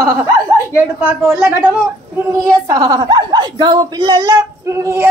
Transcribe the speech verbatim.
ఏడు పాకోళ్ళ గడము గౌ పిల్లల్లో